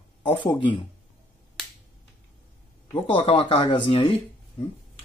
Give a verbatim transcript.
Ó o foguinho. Vou colocar uma cargazinha aí.